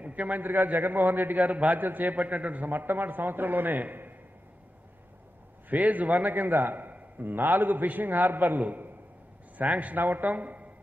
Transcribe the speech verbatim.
ముఖ్యమంత్రి గారు జగన్మోహన్ రెడ్డి గారు బాధ్యత చేపట్టినటువంటి మొట్టమొదటి సంవత్సరంలోనే ఫేజ్ వన్ కింద నాలుగు ఫిషింగ్ హార్బర్లు శాంక్షన్ అవ్వటం,